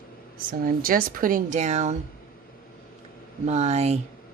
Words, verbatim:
So I'm just putting down my